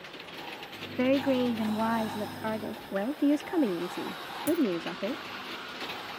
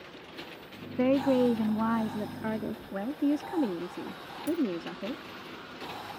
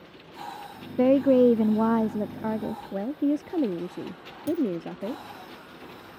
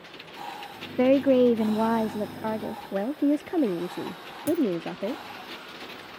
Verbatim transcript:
Very grave and wise looked Argus. Well, he is coming, you see. Good news, I think.